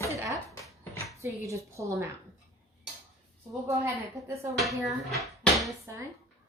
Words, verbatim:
it up so you can just pull them out. So we'll go ahead and put this over here on this side.